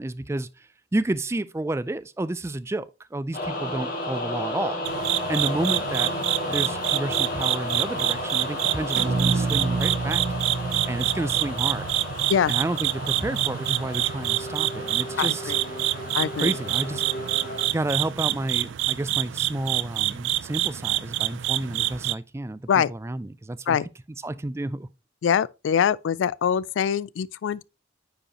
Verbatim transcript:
is because you could see it for what it is. "Oh, this is a joke. Oh, these people don't follow the law at all." And the moment that there's congressional power in the other direction, I think the pendulum is gonna swing right back, and it's gonna swing hard. Yeah. And I don't think they're prepared for it, which is why they're trying to stop it. And it's I just agree. I agree. crazy. I just gotta help out my, I guess, my small um, sample size by informing them as best as I can of the Right. people around me, because that's what I Right. can, that's all I can do. Yep, yep. Was that old saying, each one